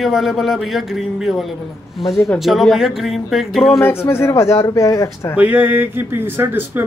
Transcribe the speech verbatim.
Available है भैया, green भी अवेलेबल है। मजे कर चलो भैया, ग्रीन पे एक प्रो मैक्स में सिर्फ हजार रुपए एक्स्ट्रा है भैया, एक ही पीस है, डिस्प्ले